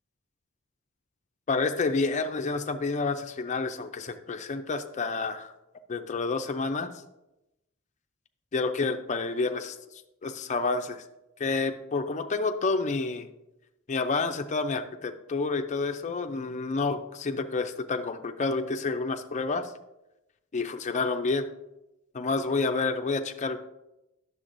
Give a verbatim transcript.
Para este viernes ya nos están pidiendo avances finales, aunque se presenta hasta dentro de dos semanas. Ya lo quieren para el viernes estos, estos avances. Que por como tengo todo mi, mi avance, toda mi arquitectura y todo eso, no siento que esté tan complicado. Ahorita hice algunas pruebas y funcionaron bien. Nomás voy a ver, voy a checar